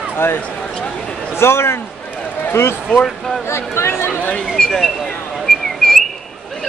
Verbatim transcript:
Alright. It's over in Food's forty-five. Like,